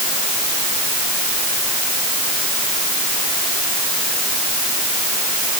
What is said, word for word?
(no speech)